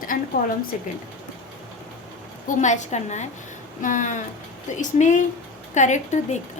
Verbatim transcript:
And column second को match करना है। तो इसमें करेक्ट देख